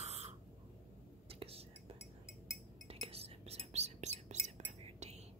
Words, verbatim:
Take a sip. Take a sip, sip, sip, sip, sip of your tea.